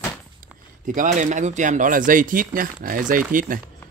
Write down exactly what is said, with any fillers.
Thì các bác lên mã giúp cho em đó là dây thít nhá. Đấy, dây thít này.